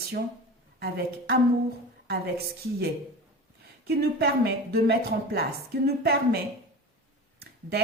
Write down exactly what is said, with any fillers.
avec amour, avec ce qui est, qui nous permet de mettre en place, qui nous permet